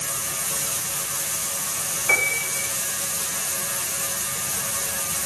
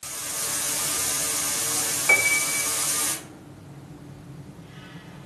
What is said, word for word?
(no speech)